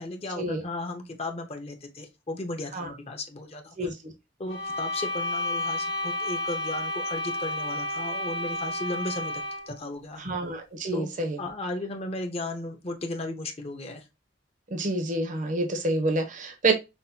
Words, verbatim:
पहले क्या होता जी। था हम किताब में पढ़ लेते थे, वो भी बढ़िया था हाँ। मेरे ख़्याल से बहुत ज़्यादा। जी, जी। तो किताब से पढ़ना मेरे ख़्याल से बहुत एक ज्ञान को अर्जित करने वाला था और मेरे ख़्याल से लंबे समय तक टिकता था वो ज्ञान। हाँ, तो जी, सही अ, बात। आज के समय में ज्ञान वो टिकना भी मुश्किल हो गया है। जी, जी, हाँ, ये तो सही बोला। पे